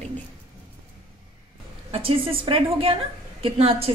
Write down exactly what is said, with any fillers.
अच्छे से स्प्रेड हो गया ना, कितना अच्छे